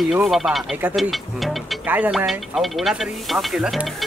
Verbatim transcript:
यो बाबा ऐका तरी काय झालंय? अहो बोला तरी. माफ केलं